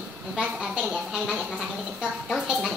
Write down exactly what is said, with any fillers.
And press uh, second yes, having done it, massaging the six. So don't stretch money.